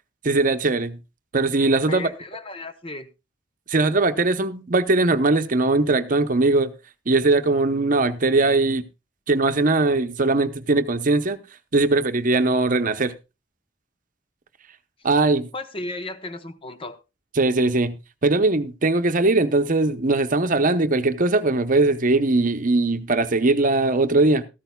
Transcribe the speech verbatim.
Sí, sería chévere. Pero si las Sí, otras, bac- sí ganaría, sí. si las otras bacterias son bacterias normales que no interactúan conmigo y yo sería como una bacteria y que no hace nada y solamente tiene conciencia, yo sí preferiría no renacer. Ay, Pues sí, ya tienes un punto. sí, sí, sí. Pues Dominic, tengo que salir, entonces nos estamos hablando y cualquier cosa, pues me puedes escribir y, y para seguirla otro día.